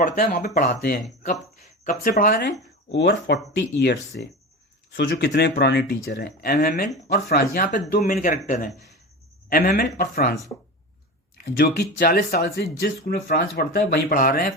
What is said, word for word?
पढ़ता है वहाँ पे पढ़ाते हैं। कब कब से पढ़ा रहे हैं? ओवर फोर्टी ईयर्स से। सोचो कितने पुराने टीचर हैं। एम एम एल और फ्रांस, यहाँ पे दो मेन कैरेक्टर हैं, एम एम एल और फ्रांस, जो कि चालीस साल से जिस स्कूल में फ्रांस पढ़ता है वहीं पढ़ा रहे हैं